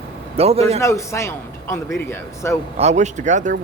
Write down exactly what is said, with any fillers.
The only There's I, no sound on the video, so I wish to God there